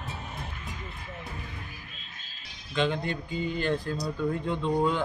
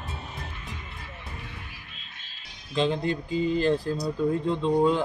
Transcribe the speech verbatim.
गगनदीप की ऐसे मौत हुई जो दो